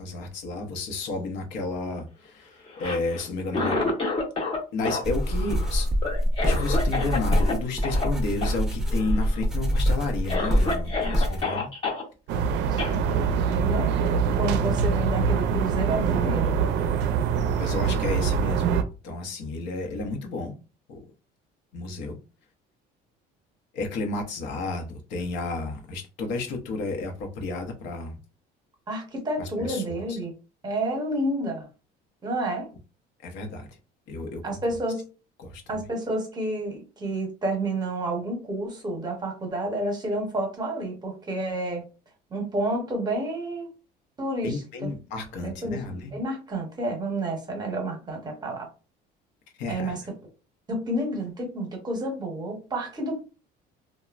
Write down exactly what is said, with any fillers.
as artes lá, você sobe naquela, é, se não me engano, nas, é o que, acho que você tem enganado, o dos Três Pandeiros é o que tem na frente de uma pastelaria, né? Quando você vem daquele cruzeiro é mas eu acho que é esse mesmo. Então, assim, ele é, ele é muito bom, o museu. É climatizado, tem a, toda a estrutura é apropriada para A arquitetura dele é linda, não é? É verdade. Eu, eu As pessoas, gosto as também. pessoas que, que terminam algum curso da faculdade, elas tiram foto ali, porque é um ponto bem Bem, turístico. bem Bem marcante, né, turístico. ali? Bem marcante, é, vamos nessa, é melhor marcante a palavra. É, mas Campina Grande tem muita coisa boa. O Parque do